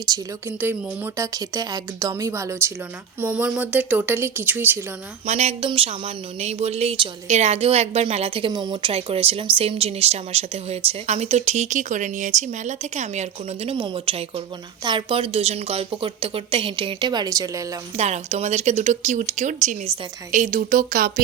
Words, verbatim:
ছিল, কিন্তু এই মোমোটা খেতে একদমই ভালো ছিল না। মোমোর মধ্যে টোটালি কিছুই ছিল না, মানে একদম সামান্য, নেই বললেই চলে। এর আগেও একবার মেলা থেকে মোমো ট্রাই করেছিলাম, সেম জিনিসটা আমার সাথে হয়েছে। আমি তো ঠিকই করে নিয়েছি, মেলা থেকে আমি আর কোনোদিনও মোমো ট্রাই করব না। তারপর দুজন গল্প করতে করতে হেঁটে হেঁটে বাড়ি চলে এলাম। দাঁড়াও, তোমাদেরকে দুটো কিউট কিউট জিনিস দেখাই। এই দুটো কাপে